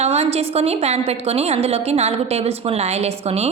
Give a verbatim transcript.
stove on చేసుకొని pan పెట్టుకొని అందులోకి నాలుగు టేబుల్ స్పూన్ల ఆయిల్ వేసుకొని